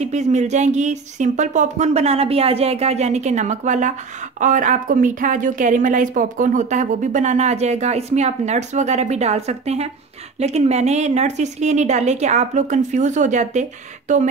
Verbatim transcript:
Recipes मिल जाएंगी। Simple popcorn बनाना भी आ जाएगा, यानी कि नमक वाला, और आपको मीठा जो कैरेमलाइज पॉपकॉर्न होता है वो भी बनाना आ जाएगा। इसमें आप नट्स वगैरह भी डाल सकते हैं, लेकिन मैंने नट्स इसलिए नहीं डाले कि आप लोग कंफ्यूज हो जाते, तो